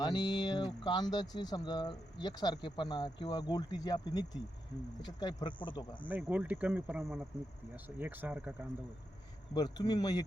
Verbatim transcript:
आणि कांद्याची समजा एकसारखेपणा किंवा गोलटी जी आपली निघती त्याच्यात काही फरक पडतो का? नाही, गोलटी कमी प्रमाणात निघते, असं एकसारखा कांदा होतो. बरं, तुम्ही मग हे